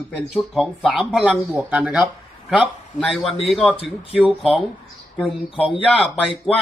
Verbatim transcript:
เป็นชุดของสามพลังบวกกันนะครับครับในวันนี้ก็ถึงคิวของกลุ่มของหญ้าใบกว้าง